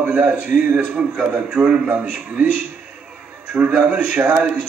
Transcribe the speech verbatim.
Bilər ki, Respublikada görünməmiş bir iş, Kürdəmir şəhər